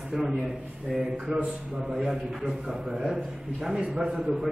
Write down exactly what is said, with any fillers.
stronie cross baba yagi kropka p l i tam jest bardzo dokładnie